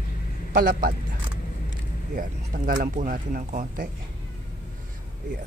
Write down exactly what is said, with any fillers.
palapad. Ayan, tanggalan po natin ng konti. Ayan.